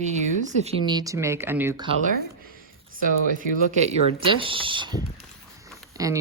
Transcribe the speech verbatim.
use if you need to make a new color. So if you look at your dish and you